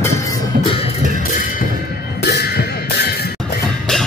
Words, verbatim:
(no speech)